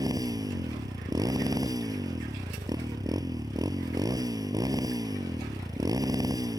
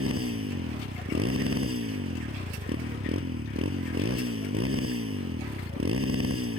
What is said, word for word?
(no speech)